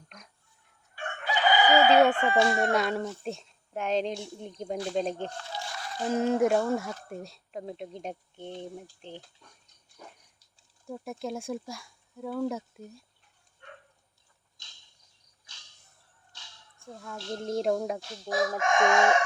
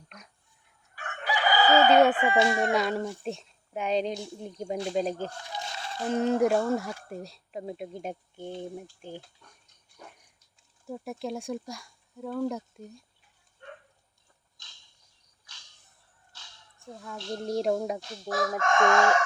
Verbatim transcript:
So ದಿವಸ ಬಂದು ನಾನು ಮತ್ತು ರಾಯರು ಇಲ್ಲಿಗೆ ಬಂದು ಬೆಳಗ್ಗೆ ಒಂದು ರೌಂಡ್ ಹಾಕ್ತೇವೆ ಟೊಮೆಟೊ ಗಿಡಕ್ಕೆ ಮತ್ತು ತೋಟಕ್ಕೆಲ್ಲ ಸ್ವಲ್ಪ ರೌಂಡ್ ಹಾಕ್ತೇವೆ. ಸೊ ಹಾಗೆ ಇಲ್ಲಿ ರೌಂಡ್ ಹಾಕಿದ್ದೇವೆ. ಮತ್ತು